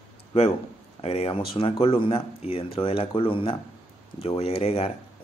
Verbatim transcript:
Luego agregamos una columna y dentro de la columna yo voy a agregar